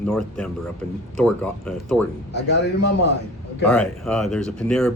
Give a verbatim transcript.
North Denver, up in Thor- uh, Thornton. I got it in my mind. Okay. All right. Uh, there's a Panera